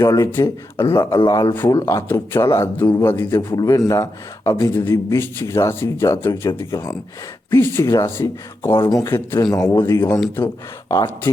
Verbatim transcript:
জলেতে লাল ফুল, আতপ চাল আর দূর্বা দিতে ভুলবেন না আপনি যদি বৃশ্চিক রাশির জাতক জাতিকা হন। বৃশ্চিক রাশি, কর্মক্ষেত্রে নবদিগন্ত, আর্থিক